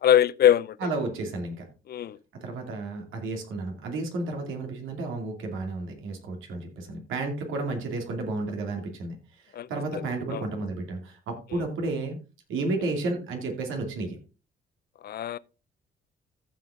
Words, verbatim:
అలా వెళ్ళిపోయావన్నమాట అలా ఇంక. వచ్చేసానింక. హ్మ్. ఆ తర్వాత అదేసుకున్నాను. అదేసుకున్న తర్వాత ఏమనిపించిందంటే, ఆ! ఓకే. బానే ఉంది. ఏసుకోవచ్చు అని చెప్పేసని. ప్యాంట్లు కూడా మంచిదేసుకుంటే బావుంటది కదా! అనిపించింది. తర్వాత అనిపిస్తది. ప్యాంట్ కూడా అవును. కొంటం మొదలుపెట్టాను. హ్మ్. అప్పుడప్పుడే ఇమిటేషన్ అని చెప్పేసనొచ్చినియి. ఆ!